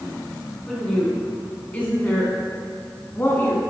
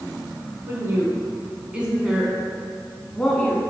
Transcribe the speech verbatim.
Wouldn't you isn't there won't you